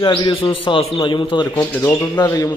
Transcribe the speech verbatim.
Güzel biliyorsunuz, sağ olsunlar yumurtaları komple doldurdular ve yumurta